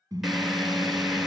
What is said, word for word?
(no speech)